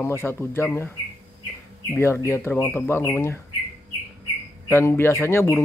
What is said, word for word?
selama satu jam ya, biar dia terbang-terbang temannya. Dan biasanya burung